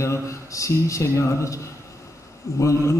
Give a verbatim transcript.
Sim, Senhor,